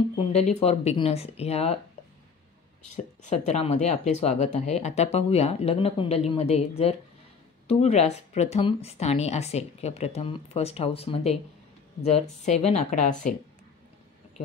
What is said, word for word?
कुंडली for beginners ह्या सत्रामध्ये आपले स्वागत आहे। आता पाहूया लग्न कुंडलीमध्ये जर तूळ रास प्रथम स्थानी असेल किंवा प्रथम फर्स्ट हाऊसमध्ये जर सेवन आकडा असेल